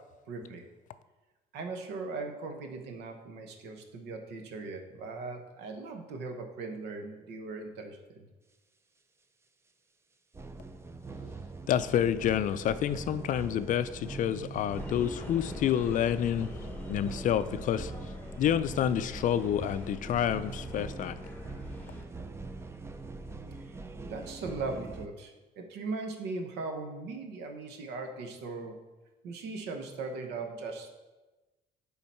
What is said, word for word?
Briefly, I'm not sure I'm confident enough in my skills to be a teacher yet, but I'd love to help a friend learn if they were interested. That's very generous. I think sometimes the best teachers are those who still learning themselves because they understand the struggle and the triumphs firsthand. That's a lovely thought. It reminds me of how many amazing artists or musicians started out just